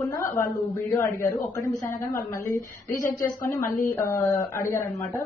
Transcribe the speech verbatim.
వాళ్ళు వీడియో అడిగారు, ఒక్కటి మిస్ అయినా కానీ వాళ్ళు మళ్ళీ రీచెక్ చేసుకుని మళ్ళీ అడిగారు అనమాట.